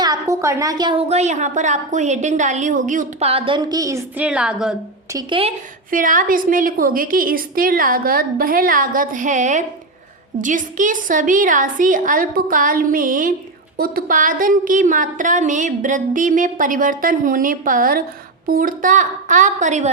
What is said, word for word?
आपको करना क्या होगा, यहाँ पर आपको हेडिंग डालनी होगी उत्पादन की स्थिर लागत, ठीक है। फिर आप इसमें लिखोगे कि स्थिर लागत वह लागत है जिसकी सभी राशि अल्पकाल में उत्पादन की मात्रा में वृद्धि में परिवर्तन होने पर पूर्णतः अपरिवर्तित